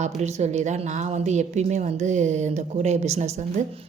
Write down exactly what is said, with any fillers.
அப்படின்னு சொல்லி தான் நான் வந்து எப்பயுமே வந்து இந்த கூடை பிஸ்னஸ் வந்து